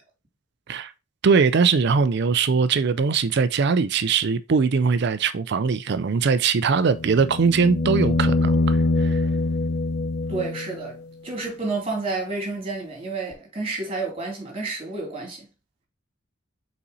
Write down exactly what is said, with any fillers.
对，但是然后你又说这个东西在家里其实不一定会在厨房里，可能在其他的别的空间都有可能。对，是的，就是不能放在卫生间里面，因为跟食材有关系嘛，跟食物有关系。